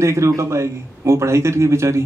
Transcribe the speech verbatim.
देख रहे हो कब आएगी, वो पढ़ाई कर रही है बेचारी।